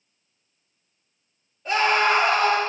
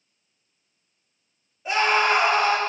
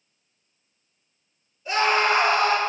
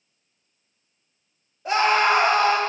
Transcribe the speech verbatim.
(no speech)